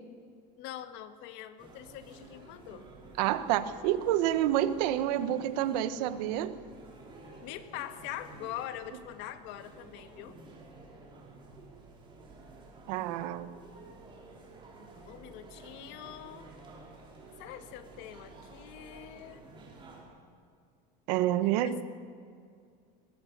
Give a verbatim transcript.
Não, não, foi a nutricionista que mandou. Ah, tá. Inclusive, mãe tem um e-book também, sabia? Me passe agora, eu vou te mandar agora também, viu? Tá. Um minutinho. Será que eu tenho aqui? É, minha